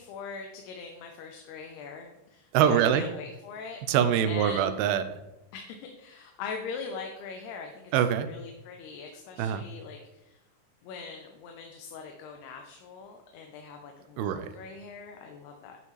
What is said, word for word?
forward to getting my first gray hair, Oh, but I really? can't wait for it, Tell me more about and that. I really like gray hair, I think it's Okay. really pretty, Uh-huh. especially, like, when women just let it go natural and they have, like, long Right. gray hair, I love that.